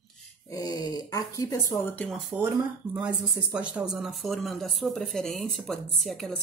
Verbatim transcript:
É, aqui, pessoal, eu tenho uma forma, mas vocês podem estar usando a forma da sua preferência, pode ser aquelas